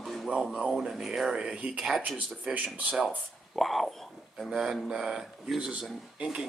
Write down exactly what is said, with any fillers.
well known in the area. He catches the fish himself. Wow. And then uh, uses an inking